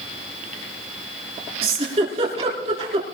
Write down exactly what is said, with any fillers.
(no speech)